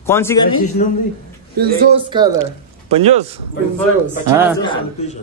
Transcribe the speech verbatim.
कौन सी गाड़ी? पिंजोस का था। पंजोस? हाँ।